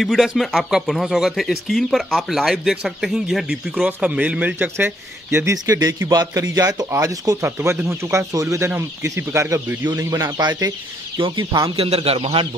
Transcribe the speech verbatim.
Videos में आपका पुनः स्वागत है। स्क्रीन पर आप लाइव देख सकते हैं यह डीपी क्रॉस का मेल मेल चक्स है। यदि इसके डे की बात करी जाए तो आज इसको सत्रहवां दिन हो चुका है। सोलहवें दिन हम किसी प्रकार का वीडियो नहीं बना पाए थे क्योंकि फार्म के अंदर गर्माहट